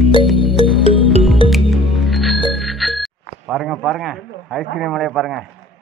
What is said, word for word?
பாருங்க பாருங்க ஐஸ்கிரீம் மலையை பாருங்க.